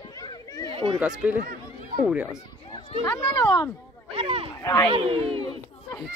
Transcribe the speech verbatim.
Uuri kas Billy. Uuri as. Anna noom.